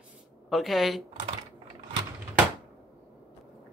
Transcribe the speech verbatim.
OK。